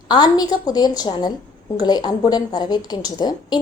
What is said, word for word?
ஆன்மீக புதையல் சேனல் உங்களை அன்புடன் வரவேற்கின்றது.